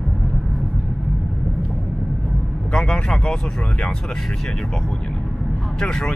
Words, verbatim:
刚刚上高速时候，两侧的实线就是保护你的，这个时候。